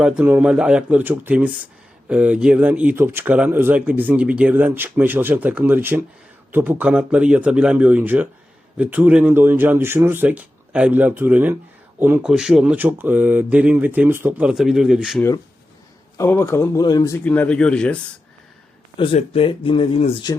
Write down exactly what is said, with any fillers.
Normalde ayakları çok temiz, e, geriden iyi top çıkaran, özellikle bizim gibi geriden çıkmaya çalışan takımlar için topu kanatları yatabilen bir oyuncu. Ve Toure'nin de oynayacağını düşünürsek, Erbilal Toure'nin, onun koşu yolunda çok e, derin ve temiz toplar atabilir diye düşünüyorum. Ama bakalım, bunu önümüzdeki günlerde göreceğiz. Özetle dinlediğiniz için